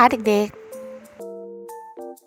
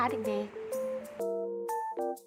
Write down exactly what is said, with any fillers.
ค่ะเด็กๆ